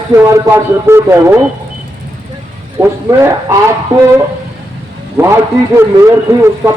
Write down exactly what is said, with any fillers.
हमारे पास रिपोर्ट है वो, उसमें आपको वहां की जो मेयर थी उसका